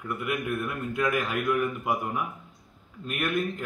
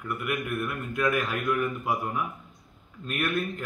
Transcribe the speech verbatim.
கிட்டத்தட்ட இன்றைய தினம் இன்ட்ராடே ஹை லோலேருந்து பார்த்தோம்னா நியர்லிங்